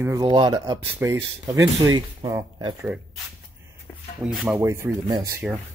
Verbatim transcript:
There's a lot of up space. Eventually, well, after I weave my way through the mess here,